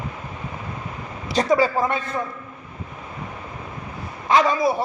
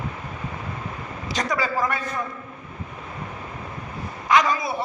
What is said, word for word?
ଯେତେବେଳେ ପରମେଶ୍ୱର ଆଦମ